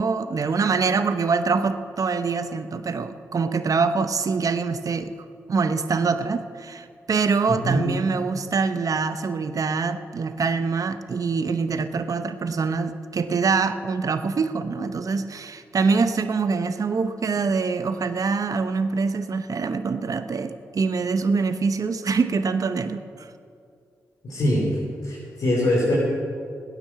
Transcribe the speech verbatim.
de alguna manera, porque igual trabajo todo el día, siento, pero como que trabajo sin que alguien me esté molestando atrás. Pero también me gusta la seguridad, la calma y el interactuar con otras personas que te da un trabajo fijo, ¿no? Entonces, también estoy como que en esa búsqueda de ojalá alguna empresa extranjera me contrate y me dé sus beneficios que tanto anhelo. Sí, sí, eso es.